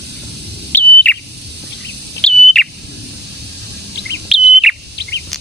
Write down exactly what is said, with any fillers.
(no speech)